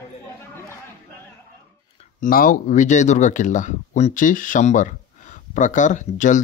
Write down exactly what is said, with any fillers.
नाव विजयदुर्ग किल्ला, उंची शंभर, प्रकार जल